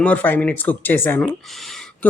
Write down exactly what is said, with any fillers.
More five minutes cook చేశాను.